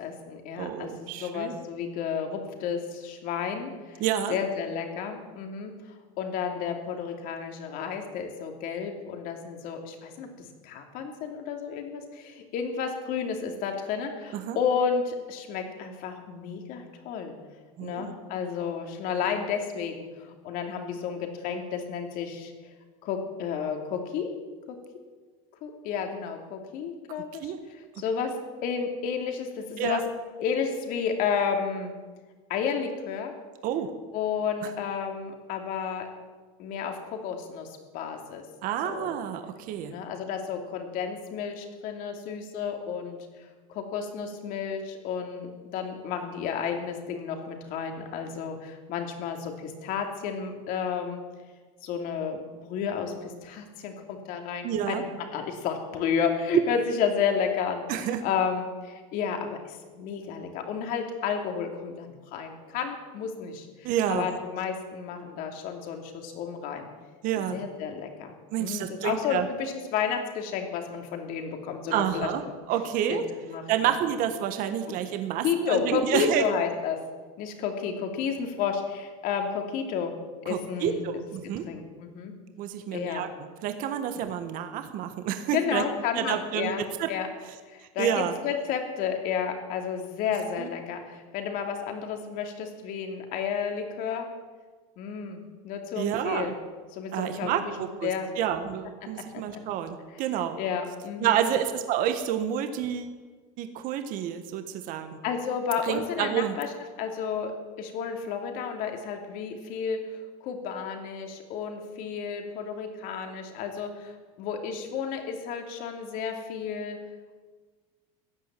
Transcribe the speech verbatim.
Essen eher, Oh, also so was schön. so wie gerupftes Schwein, sehr, Ja. sehr lecker, mhm. Und dann der puerto-ricanische Reis, der ist so gelb und da sind so ich weiß nicht, ob das Kapern sind oder so irgendwas. Irgendwas Grünes ist da drinnen Aha. und schmeckt einfach mega toll, ne? Oh. Also, schon allein deswegen. Und dann haben die so 'n Getränk, das nennt sich Co äh, Coqui? Coqui? Co ja, genau, Coqui, glaube ich. Cookie? So Okay. was Ähn Ähnliches. Das ist so was Ja. Ähnliches wie, ähm, Eierlikör Oh. und, ähm, aber mehr auf Kokosnussbasis, so, Ah, okay. ne? Also, da ist so Kondensmilch drinnen, Süße und Kokosnussmilch und dann machen die ihr eigenes Ding noch mit rein. Also, manchmal so Pistazien ähm, so 'ne Brühe aus Pistazien kommt da rein. Keine Ja. Ahnung, ich sage Brühe, hört sich ja sehr lecker an. Ähm, ja, aber ist mega lecker und halt Alkohol kommt da noch rein. Kann, muss nicht, Ja. aber die meisten machen da schon so 'n Schuss Rum rein. Ja. Sehr, sehr lecker. Mensch, Mhm, das ist auch klingt so 'n ja typisches Weihnachtsgeschenk, was man von denen bekommt, so 'ne Flasche Aha, okay. Dann selbstgemachten machen die das wahrscheinlich gleich in Maßen und Coquito, bringen dir Coquito heißt das, nicht Coqui. Coqui ist 'n Frosch. Ähm, Coquito ist 'n Coquito, ist das mhm. Getränk, mhm. Muss ich mir Ja. merken. Vielleicht kann man das ja mal nachmachen. Vielleicht Genau, gibt's kann ja man, dafür 'n ja, Rezept. ja. Da gibt's Ja. Rezepte, ja, also sehr, sehr lecker. Wenn du mal was anderes möchtest wie 'n Eierlikör, hm, nur zu Ja. empfehlen. So mit so Ah, 'nem ich mag Kokos. Caramellisch-Sehr Ja, mu muss ich mal schauen. Genau. Ja, Ja, mhm. also ist es bei euch so Multikulti sozusagen? Also, bei uns in der Ringsherum. Nachbarschaft also, ich wohne in Florida und da ist halt wie viel kubanisch und viel puerto-ricanisch. Also, wo ich wohne, ist halt schon sehr viel